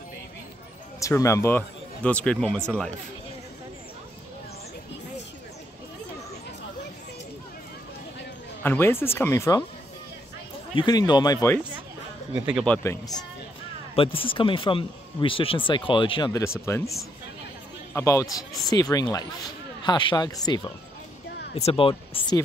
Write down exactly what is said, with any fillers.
to remember those great moments in life. And where is this coming from? You can ignore my voice. You can think about things. But this is coming from research in psychology and other disciplines about savoring life. Hashtag savor. It's about savoring.